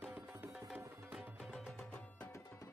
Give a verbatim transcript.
(no speech)